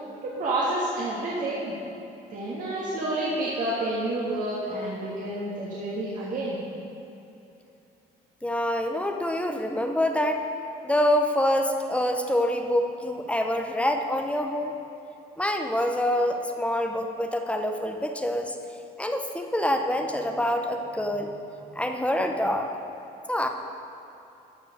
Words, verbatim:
to process everything. Then I slowly pick up a new work and begin the journey again. Yeah, you know, do you remember that the first uh, storybook you ever read on your own? Mine was a small book with a colorful pictures and a simple adventure about a girl and her dog. So